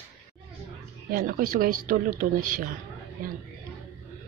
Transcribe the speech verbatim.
Yan, okay, so guys, tuluto na siya. Yan.